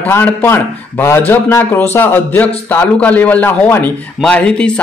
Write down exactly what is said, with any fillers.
પઠાણ પણ ભાજપના ક્રોસા અધ્યક્ષ તાલુકા લેવલના હોવાની માહિતી